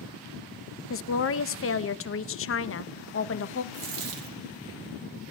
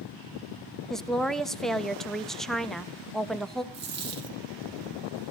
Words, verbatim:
His glorious failure to reach China opened a whole